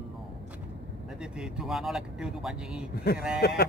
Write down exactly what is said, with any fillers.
Nanti didongakno oleh gede untuk pancing iki, Rek.